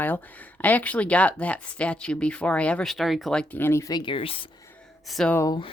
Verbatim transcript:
I actually got that statue before I ever started collecting any figures. So